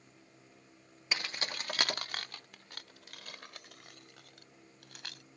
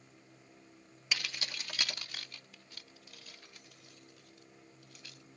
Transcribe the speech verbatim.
(no speech)